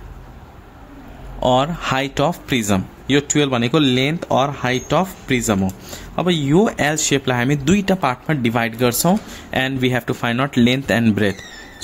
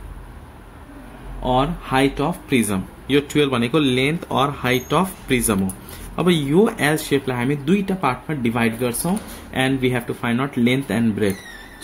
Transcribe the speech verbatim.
और height of prism, yo twelve भनेको length और हाइट अफ प्रिजम हो। अब यो एल शेपलाई हामी दुईटा पार्टमा डिभाइड गर्छौं and we have to find out length end breath.